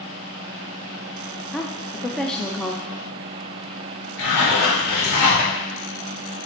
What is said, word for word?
Ah, a professional call.